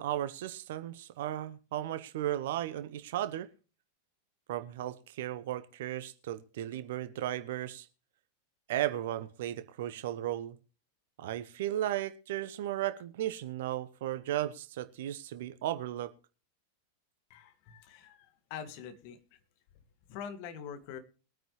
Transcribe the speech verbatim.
our systems are how much we rely on each other, from healthcare workers to delivery drivers. Everyone played a crucial role. I feel like there's more recognition now for jobs that used to be overlooked. Absolutely. Frontline worker